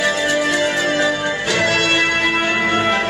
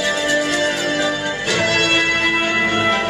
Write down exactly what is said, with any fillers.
(no speech)